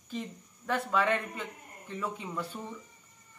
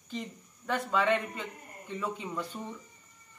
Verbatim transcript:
की दस बारह रुपये किलो की मसूर